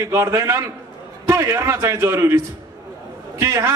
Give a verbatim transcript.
गर्दैनन् त्यो हेर्न चाहिँ जरुरी छ कि यहाँ